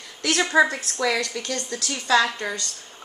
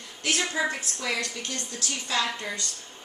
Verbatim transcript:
These are perfect squares because the two factors